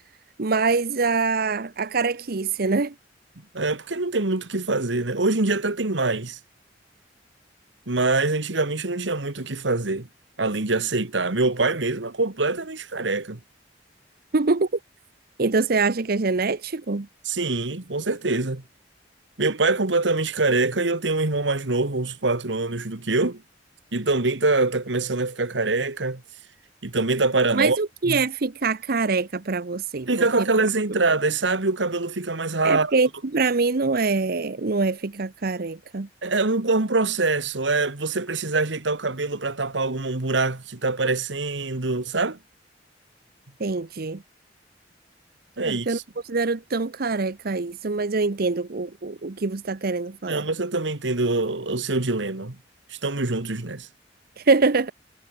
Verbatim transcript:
mais a, a carequice, né? É, porque não tem muito o que fazer, né? Hoje em dia até tem mais, mas antigamente não tinha muito o que fazer, além de aceitar. Meu pai mesmo é completamente careca. Então você acha que é genético? Sim, com certeza. Meu pai é completamente careca e eu tenho um irmão mais novo, uns quatro anos do que eu, e também tá, tá começando a ficar careca, e também tá Mas paranoico. o que é ficar careca pra você? Fica com Porque aquelas entradas, sabe? O cabelo fica mais é porque rápido. para mim não é, não é ficar careca. É um, é um processo, é você precisa ajeitar o cabelo para tapar algum buraco que tá aparecendo, sabe? Entendi. É É porque eu não isso. considero tão careca isso, mas eu entendo o, o, o que você está querendo Não, falar. mas eu também entendo o, o seu dilema. Estamos juntos nessa.